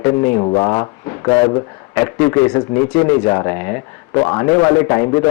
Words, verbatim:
नहीं हुआ, curve active cases नीचे नहीं जा रहे हैं, तो आने वाले टाइम भी तो